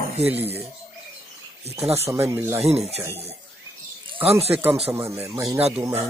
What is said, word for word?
के लिए इतना समय मिलना ही नहीं चाहिए। कम से कम समय में महीना दो महीना